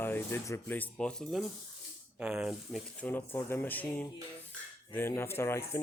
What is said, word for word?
I did replace both of them and make a tune-up for the machine. Then after I finished